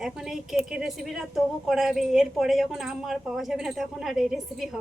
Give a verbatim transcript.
এখন এই কেকের রেসিপিটা তবু করা হবে, এরপরে যখন আম আর পাওয়া যাবে না তখন আর এই রেসিপি হবে।